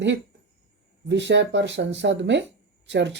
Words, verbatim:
विषय पर संसद में चर्चा